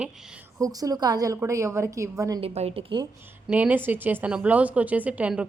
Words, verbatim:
హుక్స్లు కాజాలు కూడా ఎవరికి ఇవ్వనండి బయటకి, నేనే స్టిచ్ చేస్తాను. బ్లౌజ్కి వచ్చేసి టెన్ రూపీస్